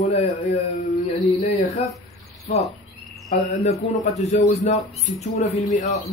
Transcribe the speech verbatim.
ولا يعني لا يخاف، فنكون قد تجاوزنا ستين بالمئة